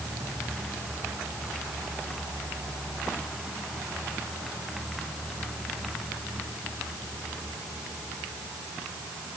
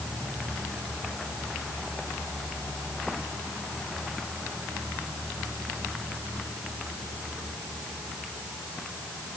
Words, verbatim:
(no speech)